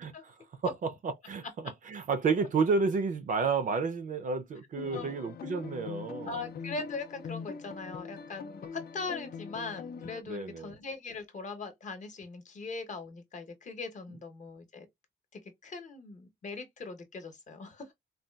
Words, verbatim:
아 되게 도전 의식이 많아 많으시네. 아 저 그 되게 높으셨네요. 아 그래도 약간 그런 거 있잖아요. 약간 뭐 카타르지만 그래도 이렇게 전 네네. 세계를 돌아봐 다닐 수 있는 기회가 오니까 이제 그게 저는 너무 이제 되게 큰 메리트로 느껴졌어요.